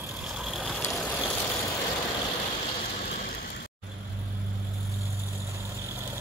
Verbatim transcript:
(no speech)